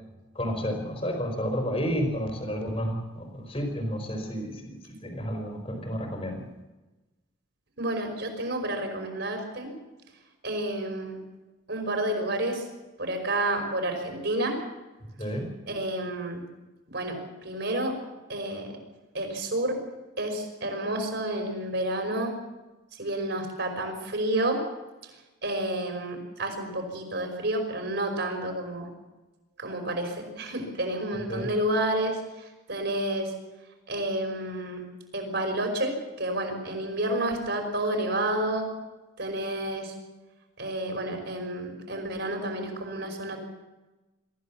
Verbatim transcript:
conocer, no sé, conocer otro país, conocer algunos otros sitios, no sé si, si, si tengas alguno que, que me recomiendes. Bueno, yo tengo para recomendarte em, un par de lugares por acá, por Argentina. Sí, Em, bueno, primero, eh, el sur es hermoso en verano, si bien no está tan frío, em, hace un poquito de frío, pero no tanto como, como parece. Tenés un montón de ok, lugares, tenés em, en Bariloche, que bueno, en invierno está todo nevado, tenés, eh, bueno, en, en verano también es como una zona